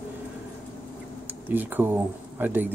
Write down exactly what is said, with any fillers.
These are cool. I dig these.